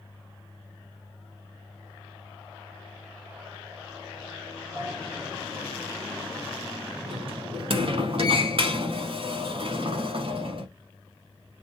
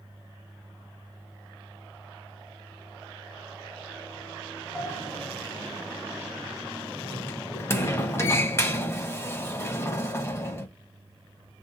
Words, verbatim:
(no speech)